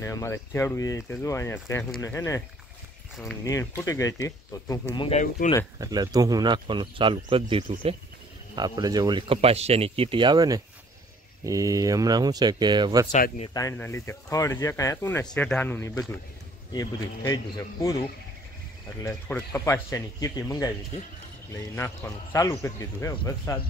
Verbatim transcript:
ને અમારે ખેડૂ એ રીતે જો અહીંયા ભેહુંને હે ને નીણ ફૂટી ગઈ હતી તો ધૂહું મંગાવ્યું હતું ને એટલે ધૂહું નાખવાનું ચાલુ કરી દીધું કે આપણે જે ઓલી કપાસિયાની કીટી આવે ને એ હમણાં શું છે કે વરસાદની તાણના લીધે ખડ જે કાંઈ હતું ને શેઢાનું ને બધું એ બધું થઈ ગયું છે પૂરું એટલે થોડીક કપાસિયાની કીટી મંગાવી હતી એટલે એ નાખવાનું ચાલુ કરી દીધું છે વરસાદ